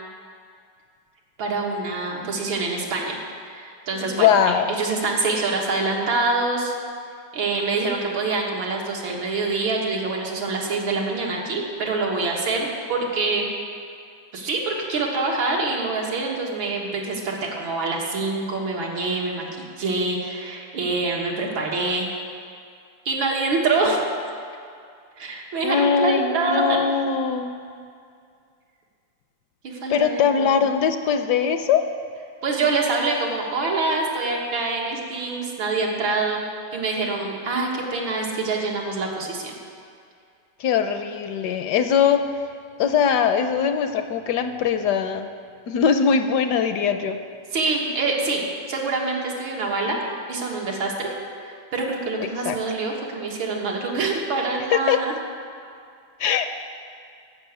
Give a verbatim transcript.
para una posición en España. Entonces, bueno, Wow. ellos están seis horas adelantados. Eh, me dijeron que podían como a las doce del mediodía. Yo dije, bueno, eso son las seis de la mañana aquí, pero lo voy a hacer porque, pues sí, porque quiero trabajar y lo voy a hacer. Entonces me desperté como a las cinco, me bañé, me maquillé, eh, me preparé y nadie entró. Me dejaron Ay, plantada. no. Qué falta ¿Pero te de hablaron respeto. después de eso? Pues yo les hablé como, hola, estoy acá en el Teams, nadie ha entrado. Y me dijeron, ah, qué pena, es que ya llenamos la posición. Qué horrible. Eso, o sea, eso demuestra como que la empresa no es muy buena, diría yo. Sí, eh, sí, seguramente escribí una bala y son un desastre. Pero creo que lo que más me Exacto. dolió fue que me hicieron madrugar para nada.